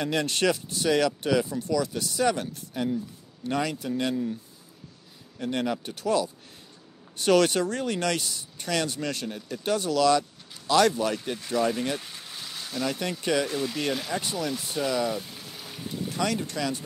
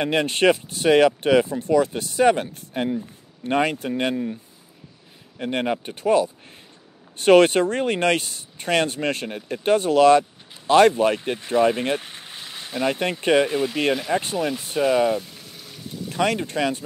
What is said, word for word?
and then shift, say, up to from fourth to seventh, and ninth, and then and then up to twelfth. So it's a really nice transmission. It, it does a lot. I've liked it driving it, and I think uh, it would be an excellent uh, kind of transmission.